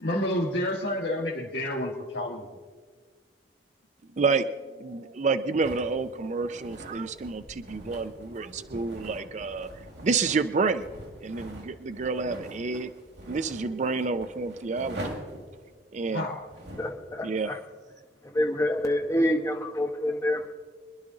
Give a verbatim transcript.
Remember those dare signs? They gotta make a dare one for Calvin. Like, like you remember the old commercials? They used to come on T V One when we were in school. Like, uh, this is your brain, and then the girl will have an egg. And this is your brain over form theology. And yeah. And they would have that egg in there.